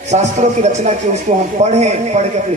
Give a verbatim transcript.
शास्त्रों की रचना की, उसको हम पढ़ें, पढ़ के अपने